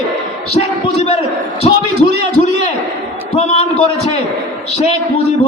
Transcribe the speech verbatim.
শেখ মুজিবের ছবি ঝুলিয়ে ঝুলিয়ে প্রমাণ করেছে শেখ মুজিব